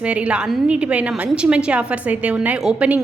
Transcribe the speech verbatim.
Wear ఇలా అన్నిటిపైన మంచి మంచి ఆఫర్స్ అయితే ఉన్నాయి. ఓపెనింగ్